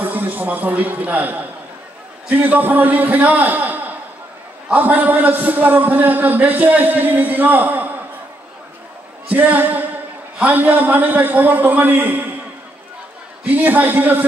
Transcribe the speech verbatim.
sini समाजाव लिंफैनाय जोंनि दफानाव लिंफैनाय आफाया बायना सिंगाराव थानाय একটা মেসেজ दिनैनि दिनाव जे हानिया मानिबाय खबर दंमानि दिनैहाय दिनाव